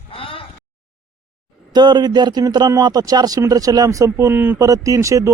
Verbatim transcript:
तर विद्यार्थी मित्रांनो, आता चारशे मीटरच्या लॅम्प संपून परत तीनशे दोन